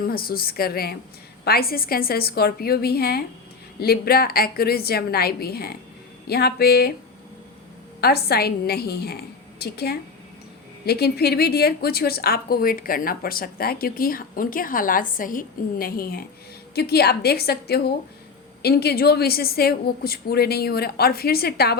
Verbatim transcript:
महसूस कर रहे हैं। पाइसेस, कैंसर, स्कॉर्पियो भी हैं, लिब्रा, एक्वेरियस, जेमिनी भी हैं। यहाँ पे अर्थ साइन नहीं है, ठीक है। लेकिन फिर भी डियर कुछ वर्ष आपको वेट करना पड़ सकता है, क्योंकि उनके हालात सही नहीं हैं। क्योंकि आप देख सकते हो इनके जो विशेष थे वो कुछ पूरे नहीं हो रहे, और फिर से टावर